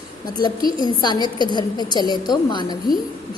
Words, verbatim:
मतलब कि इंसानियत के धर्म पे चले तो मानव ही